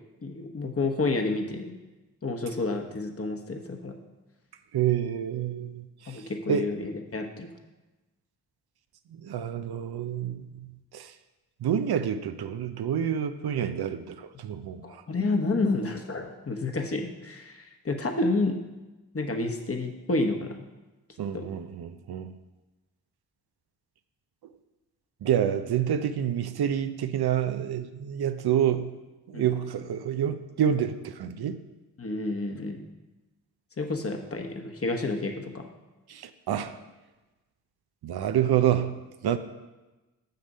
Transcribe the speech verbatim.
僕も本屋で見て面白そうだなってずっと思ってたやつだから、へえ。結構有名でやってるかあの、分野で言うとどう、どういう分野になるんだろう、その本は。これは何なんだろう難しい。でも多分、なんかミステリーっぽいのかな、きっと。うんうんうんうん。じゃあ、全体的にミステリー的なやつをよくかよ読んでるって感じ。うんうんうんうん。それこそやっぱりあの東野圭吾とか。あ、なるほど。な、